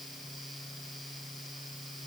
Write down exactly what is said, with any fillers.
(no speech)